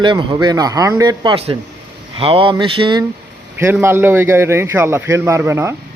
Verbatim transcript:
Problem হবে না hundred percent. হাওয়া মেশিন ফেল মারলেও এই গাড়িটা ইনশাআল্লাহ ফেল মারবে না।